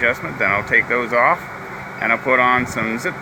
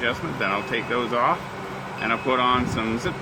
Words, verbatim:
adjustment, then I'll take those off and I'll put on some zip